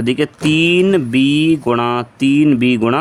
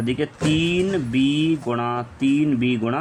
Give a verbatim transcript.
देखिए तीन बी गुणा तीन बी गुणा